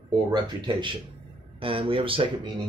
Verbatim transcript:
or reputation. And we have a second meaning